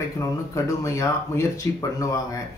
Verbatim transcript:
வைக்கணும்னு கடுமையா முயற்சி பண்ணுவாங்க.